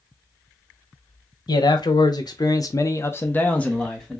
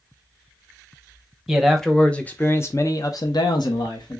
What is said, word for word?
Yet afterwards experienced many ups and downs in life, and